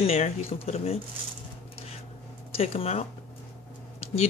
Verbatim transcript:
in there. You can put them in. Take them out. You